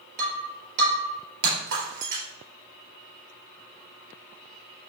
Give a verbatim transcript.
(no speech)